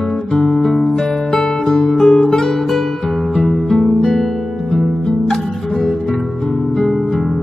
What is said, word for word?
(no speech)